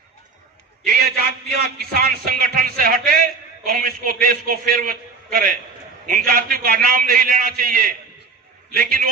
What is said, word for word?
ये जातियां किसान संगठन से हटे तो हम इसको देश को फेर करें। उन जातियों का नाम नहीं लेना चाहिए, लेकिन